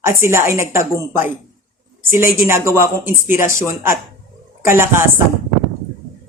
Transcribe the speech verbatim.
at sila ay nagtagumpay. Sila'y ginagawa kong inspirasyon at kalakasan.